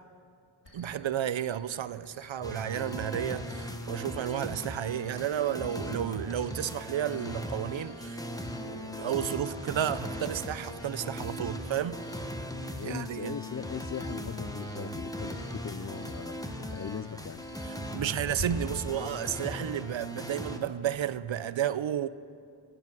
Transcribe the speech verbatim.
باحب بقى إيه، أبُص على الأسلحة والعينة النارية وأشوف أنواع الأسلحة إيه، يعني أنا لو لو لو تسمح ليّا القوانين أو الظروف وكده هاختار سلاح، هاختار سلاح على طول، فاهم؟ يعني يعني أي سلاح أي سلاح مفضل بالنسبة لك أنت تفتكر إن هو هيناسبك يعني؟ مش هيناسبني. بُص، هو آه السلاح اللي ب ب دايمًا بانبهر بأدائه